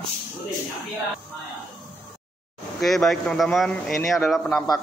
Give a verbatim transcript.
Oke, baik teman-teman, ini adalah penampakan